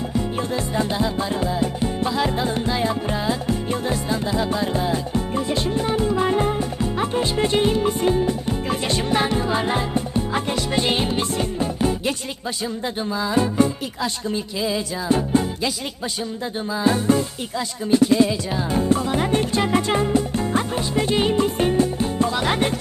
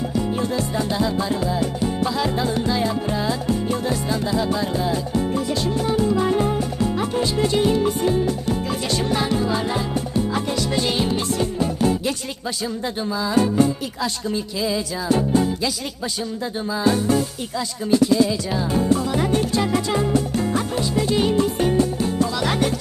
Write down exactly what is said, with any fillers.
yıldızdan daha parlak. Bahar dalında yaprak, yıldızdan daha parlak. Gözyaşımdan yuvarlak, ateş böceğim misin? Gözyaşımdan yuvarlak, ateş böceğim misin? Gençlik başımda duman, ilk aşkım ilk heyecan. Gençlik başımda duman, ilk aşkım ilk heyecan. Kovaladıkça kaçan, ateş böceğim misin? Kovaladıkça